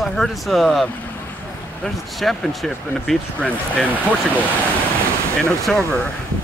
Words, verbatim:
I heard it's a, there's a championship in the beach sprint in Portugal in October.